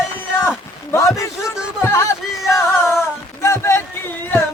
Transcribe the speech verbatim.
ভাবি শুধু ভাবিয়া